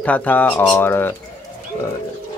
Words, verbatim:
था और